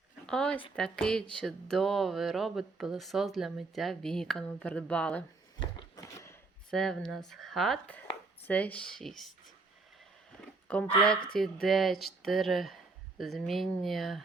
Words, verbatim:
Ось такий чудовий робот-пилосос для миття вікон ми придбали. Це в нас хат Це шість. В комплекті йде чотири змінні